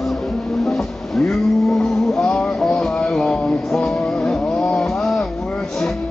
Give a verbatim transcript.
You are all I long for, all I worship.